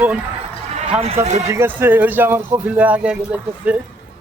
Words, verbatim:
Thums up ঠিক আছে, ওই যে আমার কফিলে আগে আগে যাইতেছে।